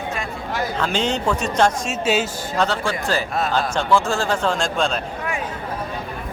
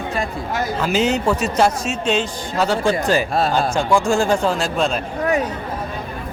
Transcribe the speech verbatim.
আমি পঁচিশ চাচ্ছি, তেইশ হাজার করছে। আচ্ছা, কত হলে বেচা হবে একবারে?